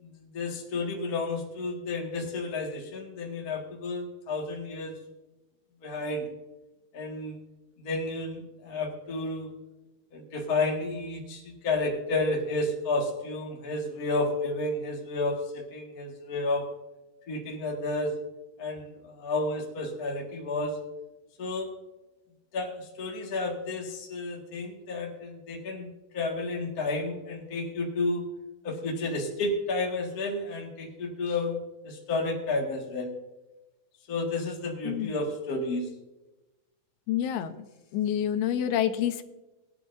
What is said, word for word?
the story belongs to the Indus civilization, then you'll have to go thousand years behind, and then you'll have to define each character, his costume, his way of living, his way of sitting, his way of treating others, and how his personality was. So the stories have this uh, thing that they can travel in time and take you to a futuristic time as well, and take you to a historic time as well. So this is the beauty of stories. Yeah, you know, you rightly said.